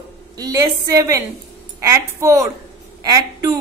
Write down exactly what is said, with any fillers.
less seven, add four, add two.